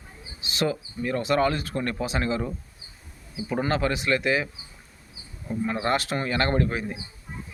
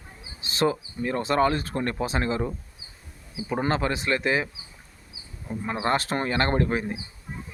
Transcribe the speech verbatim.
So మీరు ఒకసారి ఆలోచించుకోండి పోసాని గారు. ఇప్పుడున్న పరిస్థితులు అయితే మన రాష్ట్రం వెనకబడిపోయింది.